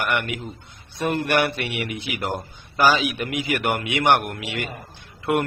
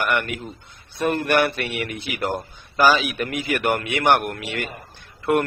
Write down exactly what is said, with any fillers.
အန်နီဟုစုံစမ်းဆင်ခြင်သည်ရှိသောသားဤသမီးဖြစ်သောမြေးမကိုမြင်၍